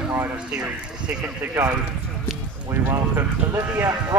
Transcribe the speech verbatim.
Rider Series, second to go. We welcome Olivia